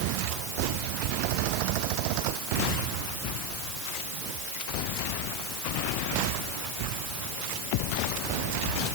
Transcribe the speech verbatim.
(no speech)